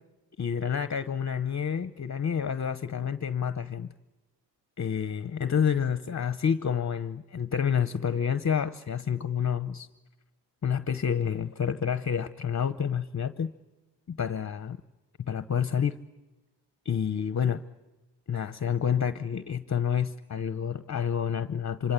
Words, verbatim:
y de la nada cae como una nieve, que la nieve básicamente mata gente. Eh, entonces, así como en, en términos de supervivencia, se hacen como unos, una especie de traje de astronauta, imagínate, para, para poder salir. Y bueno, nada, se dan cuenta que esto no es algo, algo na- natural.